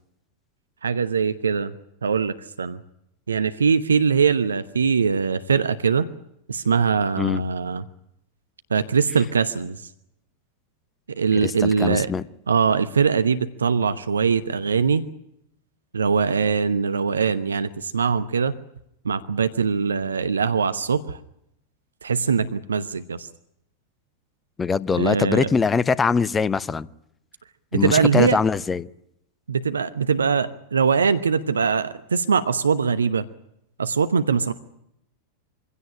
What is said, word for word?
حاجة زي كده، هقول لك استنى. يعني في في اللي هي ال- في فرقة كده اسمها امم كريستال كاسلز. ال كريستال ال كانسمان. اه الفرقة دي بتطلع شوية أغاني روقان روقان، يعني تسمعهم كده مع كوباية ال- القهوة على الصبح، تحس إنك متمزج يا اسطى. بجد والله؟ طب ريتم آه، الاغاني بتاعتها عامل ازاي مثلا؟ بتبقى الموسيقى اللي بتاعتها عامله هي ازاي؟ بتبقى بتبقى روقان كده، بتبقى تسمع أصوات غريبة، أصوات ما أنت ما سمع-